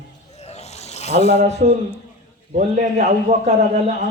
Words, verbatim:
আল্লাহ রাসূল বললেন যে আবু বকর রাদিয়াল্লাহু